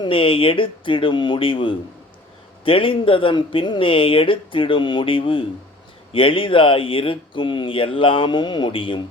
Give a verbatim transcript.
பின்னே எடுத்திடும் முடிவு தெளிந்ததன் பின்னே எடுத்திடும் முடிவு எளிதாய் இருக்கும் எல்லாமும் முடியும்.